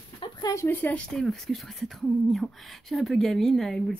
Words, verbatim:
Après je me suis acheté, parce que je trouve ça trop mignon, je suis un peu gamine avec vous le